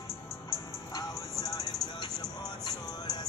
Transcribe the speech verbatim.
I was out in Belgium on tour.